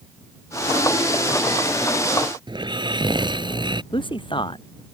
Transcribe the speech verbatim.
Lucy thought